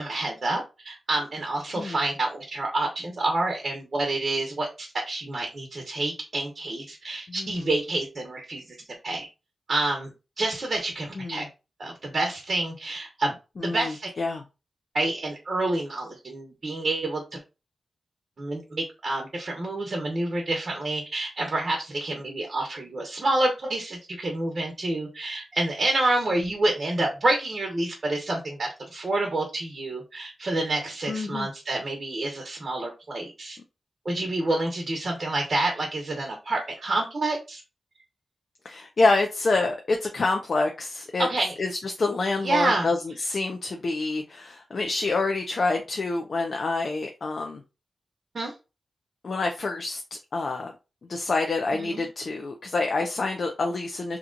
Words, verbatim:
heads up, um, and also Mhm. find out what your options are and what it is, what steps she might need to take in case she Mhm. vacates and refuses to pay, um, just so that you can protect Mhm. yourself. The best thing, uh, the best Mm, thing, yeah. right, and early knowledge and being able to man make, um, different moves and maneuver differently, and perhaps they can maybe offer you a smaller place that you can move into in the interim where you wouldn't end up breaking your lease, but it's something that's affordable to you for the next six Mhm. months that maybe is a smaller place. Would you be willing to do something like that? Like, is it an apartment complex? Yeah, it's a it's a complex. It's Okay. it's just the landlord Yeah. doesn't seem to be I mean, she already tried to when I, um Hmm? when I first, uh, decided I Mhm. needed to 'cause I I signed a a lease ini